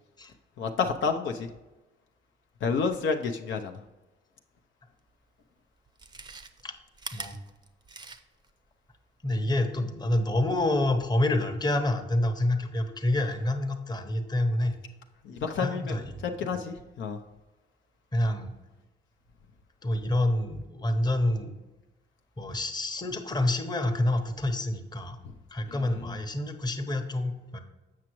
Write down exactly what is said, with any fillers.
왔다 갔다 하는 거지. 밸런스라는 게 중요하잖아. 근데 이게 또 나는 너무 범위를 넓게 하면 안 된다고 생각해. 우리가 뭐 길게 여행 가는 것도 아니기 때문에 이박 삼일이면 짧긴 하지. 어. 그냥 또 이런 완전 뭐 시- 신주쿠랑 시부야가 그나마 붙어 있으니까 갈 거면 뭐 아예 신주쿠 시부야 쪽